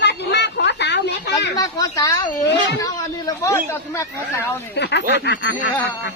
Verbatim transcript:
สิมาขอสาวไหมคะสิมาขอสาวเออวันนี้เราบอกจะสิมาขอสาวนี่